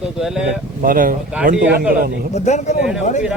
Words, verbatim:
તો એટલે મારે વન ટુ વન કરવાનું બધાને કરવાનું.